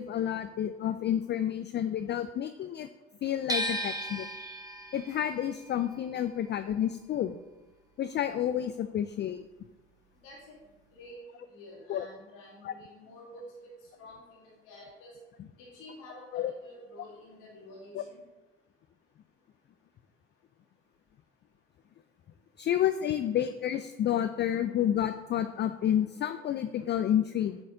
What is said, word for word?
a lot of information without making it feel like a textbook. It had a strong female protagonist too, which I always appreciate. She was a baker's daughter who got caught up in some political intrigue.